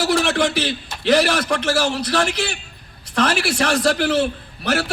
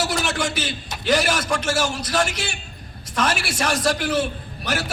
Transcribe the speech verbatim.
కూడినటువంటి area hospital గా ఉంచడానికి స్థానిక శాసనసభ్యులు మరింత